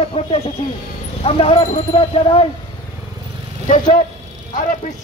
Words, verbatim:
করতে এসেছি। আমরা আরো প্রতিবাদ জানাই যেসব আরো